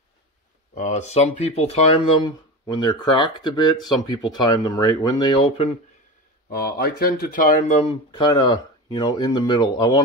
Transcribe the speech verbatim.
Uh, some people time them when they're cracked a bit. Some people time them right when they open. Uh, I tend to time them kind of, you know, in the middle. I want